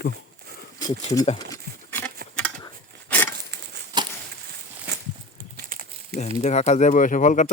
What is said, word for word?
Ito, kutsula. দেখা কাজে বসে ফল কাটতে